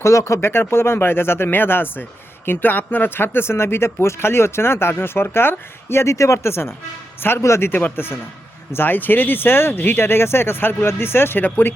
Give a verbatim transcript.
লক্ষ বেকার পোলাপান বাড়াই দেয় যাদের মেধা আছে, কিন্তু আপনারা ছাড়তেছেন না বিধে পোস্ট খালি হচ্ছে না, তার জন্য সরকার ইয়া দিতে পারতেছে না, সার্কুলার দিতে পারতেছে না। যাই ছেড়ে দিচ্ছে রিটায়ারে গেছে একটা সার্কুলার দিচ্ছে, সেটা পরীক্ষা